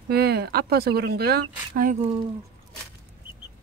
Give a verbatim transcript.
왜? 아파서 그런 거야? 아이고.